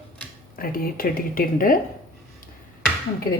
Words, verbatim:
Ready ആയിട്ട് കിട്ടിയിട്ടുണ്ട്. നമുക്കിത്